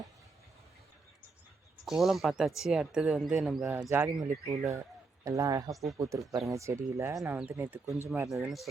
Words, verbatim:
கோலம் பார்த்தாச்சு. அடுத்தது வந்து நம்ம ஜாதி மல்லிப்பூவில் எல்லாம் அழகாக பூ பூத்துருக்கு பாருங்கள் செடியில். நான் வந்து நேற்று கொஞ்சமாக இருந்ததுன்னு